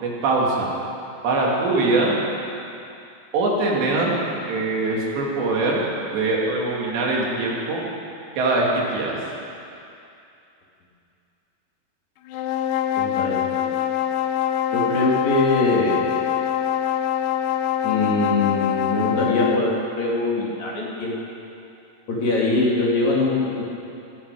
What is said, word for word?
pausa para tu vida o tener eh, el superpoder de rebobinar el tiempo cada vez que quieras. Yo creo que mm, me gustaría poder rebobinar el tiempo, porque ahí yo llego en un